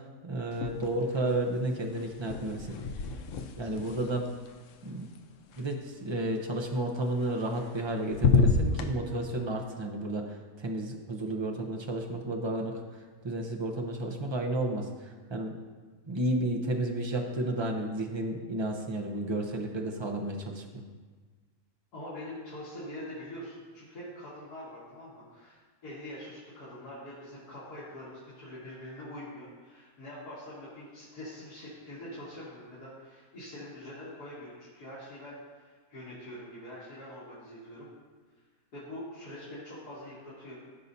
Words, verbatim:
e, doğru karar verdiğinde kendini ikna etmelisin. Yani burada da bir de e, çalışma ortamını rahat bir hale getirmelisin ki motivasyonun artsın. Yani burada temiz, huzurlu bir ortamda çalışmakla dağınık, düzensiz bir ortamda çalışmak aynı olmaz. Yani iyi bir, temiz bir iş yaptığını da hani zihnin inansın, yani bunu görsellikle de sağlamaya çalışmıyor. Ama benim çalıştığım yerde biliyorsun. Çünkü hep kadınlar var, tamam mı? elli yaş üstü kadınlar ve bizim kafa yapılarımız bir türlü birbirine uymuyor. Ne yaparsam yapayım stresli bir şekilde çalışamıyorum ya da işlerimi düzene koyamıyorum. Çünkü her şeyi ben yönetiyorum gibi, her şeyi ben organize ediyorum. Ve bu süreç beni çok fazla yıpratıyor.